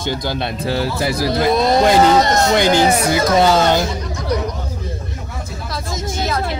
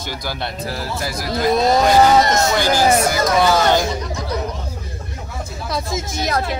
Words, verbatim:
旋转缆车再顺退，为您为您时空，好刺激哦！天。